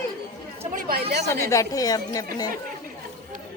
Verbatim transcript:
सभी बैठे हैं अपने अपने